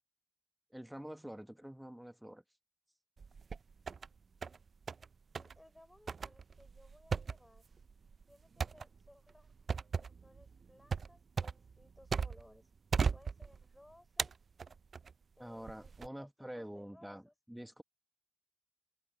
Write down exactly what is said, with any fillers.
El ramo de flores, ¿tú quieres un ramo de flores? El ramo de flores que yo voy a llevar tiene que ser solamente flores blancas de distintos colores. Puede ser rosas. Ahora, una pregunta. Disculpa.